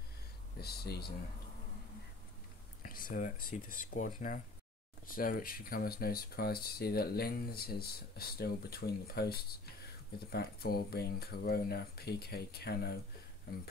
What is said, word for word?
this season. So let's see the squad now. So it should come as no surprise to see that Linz is still between the posts, with the back four being Corona, P K, Cano and